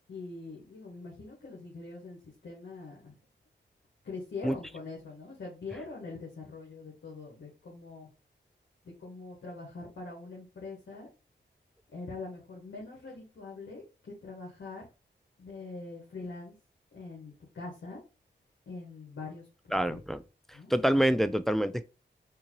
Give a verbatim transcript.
Y digo, me imagino que los ingenieros en sistema crecieron Mucho. con eso, ¿no? O sea, vieron el desarrollo de todo, de cómo, de cómo trabajar para una empresa era a lo mejor menos redituable que trabajar de freelance en tu casa en varios Claro, proyectos, claro. ¿no? Totalmente, totalmente.